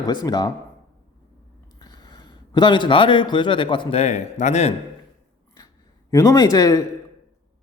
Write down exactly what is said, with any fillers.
구했습니다. 그 다음에 이제 나를 구해줘야 될 것 같은데, 나는 요놈의 이제